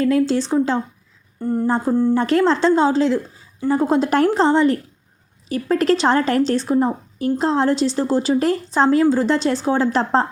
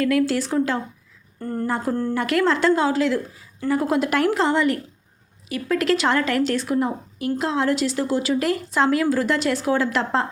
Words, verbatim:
నిర్ణయం తీసుకుంటావు? నాకు నాకేం అర్థం కావట్లేదు. నాకు కొంత టైం కావాలి. ఇప్పటికే చాలా టైం తీసుకున్నావు. ఇంకా ఆలోచిస్తూ కూర్చుంటే సమయం వృధా చేసుకోవడం తప్ప